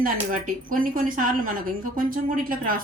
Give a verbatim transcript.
దాన్ని బట్టి కొన్ని కొన్నిసార్లు మనకు ఇంకా కొంచెం కూడా ఇట్లా క్రాస్